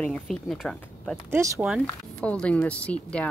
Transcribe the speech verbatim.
putting your feet in the trunk. But this one, folding the seat down